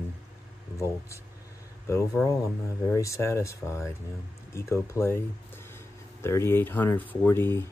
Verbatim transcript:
volts. But overall, I'm uh, very satisfied. You know, EcoPlay thirty-eight forty